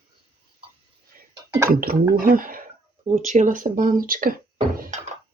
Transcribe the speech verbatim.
І друга получилася баночка.